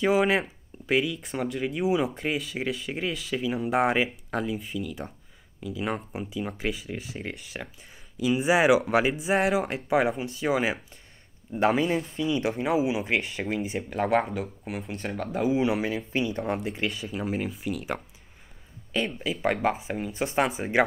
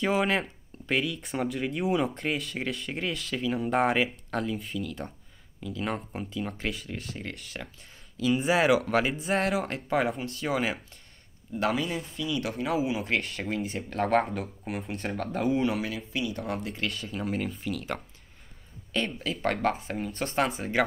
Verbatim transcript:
per x maggiore di uno cresce, cresce, cresce fino ad andare all'infinito. Quindi no, continua a crescere, crescere, crescere. In zero vale zero e poi la funzione da meno infinito fino a uno cresce, quindi se la guardo come funzione va da uno a meno infinito, ma decresce fino a meno infinito. E, e poi basta, quindi in sostanza il grafo